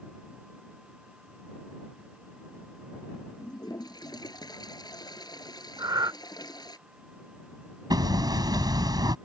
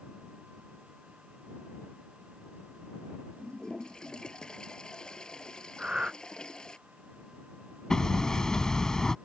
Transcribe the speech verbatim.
(no speech)